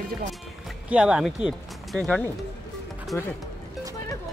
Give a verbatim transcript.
के अब हामी के ट्रेन चढ्ने